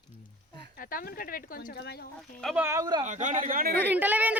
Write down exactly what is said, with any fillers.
తమ్మని కట్ట పెట్టు కొంచెం అబ్బా ఆగురా గాని గాని నువ్వు ఇంటలేవేంద్ర